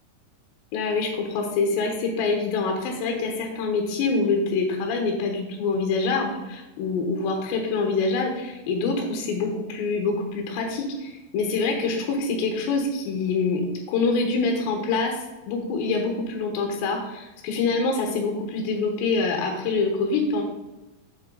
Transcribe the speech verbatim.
Ah oui, je comprends, c'est c'est vrai que c'est pas évident. Après, c'est vrai qu'il y a certains métiers où le télétravail n'est pas du tout envisageable ou ou voire très peu envisageable et d'autres où c'est beaucoup plus beaucoup plus pratique. Mais c'est vrai que je trouve que c'est quelque chose qui, mmh, qu'on aurait dû mettre en place beaucoup il y a beaucoup plus longtemps que ça. Parce que finalement, ça s'est beaucoup plus développé, heu, après le Covid pen